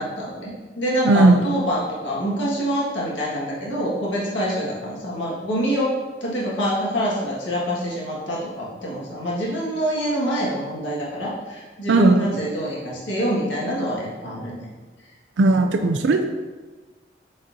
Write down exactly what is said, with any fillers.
ったのね。で、なんか、うん。当番とか昔はあったみたいなんだけど、個別回収だからさ、まあ、ゴミを、例えばカカラスが散らかしてしまったとかでもさ、まあ自分の家の前の問題だから、自分たちうん。でどうにかしてよみたいなのはやっぱあるね。うん。ああ、てかもうそれ